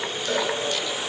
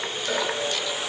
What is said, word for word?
(no speech)